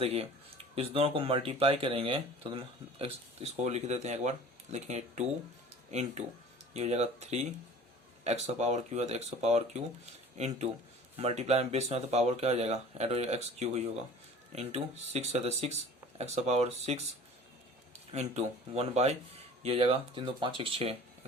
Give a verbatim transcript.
देखिए इस दोनों को मल्टीप्लाई करेंगे तो तुम इसको लिख देते हैं एक बार, लिखेंगे टू इंटू ये हो जाएगा थ्री एक्स का पावर क्यू है तो एक्स का पावर क्यू इंटू मल्टीप्लाई में बेस में तो पावर क्या हो जाएगा एड एक्स क्यू ही होगा इंटू सिक्स है तो सिक्स एक्स का power six into one by ये हो जाएगा तीन दो पाँच एक छः